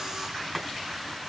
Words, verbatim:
(no speech)